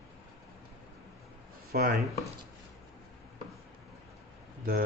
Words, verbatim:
find the